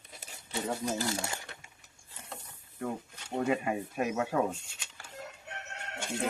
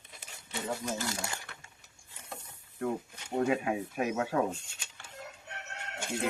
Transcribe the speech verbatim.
เกิดรับเมื่อยมันนะดูปูเฮ็ดให้ใช้บ่เช่านี่เด้